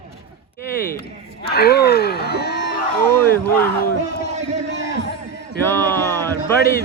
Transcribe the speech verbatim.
ओए होए होए यार, बड़ी